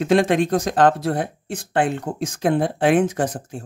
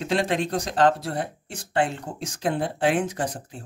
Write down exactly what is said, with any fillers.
कितने तरीक़ों से आप जो है इस टाइल को इसके अंदर अरेंज कर सकते हो।